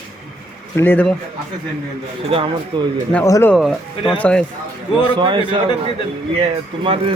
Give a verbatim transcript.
লিয়ে দেবো সেটা আমার তো না হলো তোমার